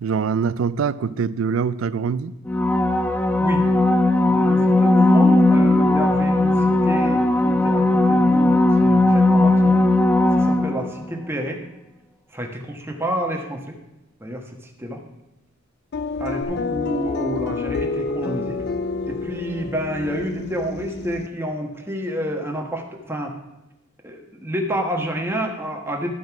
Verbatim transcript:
Genre un attentat à côté de là où tu as grandi? Oui, à un certain moment, euh, il y avait une cité qui était à côté de nous, c'est un très grand bâtiment, ça s'appelle la cité de Perret. Ça a été construit par les Français, d'ailleurs, cette cité-là, à l'époque où l'Algérie était colonisée. Et puis, ben, il y a eu des terroristes qui ont pris euh, un appart... Enfin, euh, l'État algérien a, a